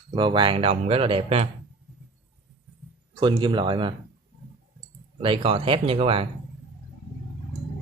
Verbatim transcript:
Và vàng đồng rất là đẹp ha, full kim loại mà. Đây cò thép nha các bạn.